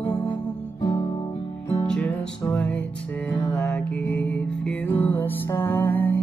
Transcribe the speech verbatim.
Just wait till I give you a sign.